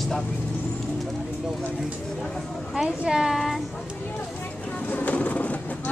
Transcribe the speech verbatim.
Hi, Jan.